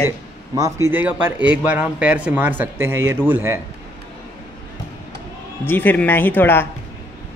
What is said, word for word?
माफ़ कीजिएगा पर एक बार हम पैर से मार सकते हैं, ये रूल है। जी फिर मैं ही थोड़ा